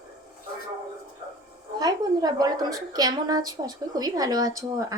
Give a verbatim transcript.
High বন্ধুরা, বলো তোমরা সব কেমন আছো? আজকে খুবই ভালো আছো।